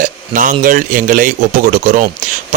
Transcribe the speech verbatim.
நாங்கள் எங்களை ஒப்பு கொடுக்கிறோம்.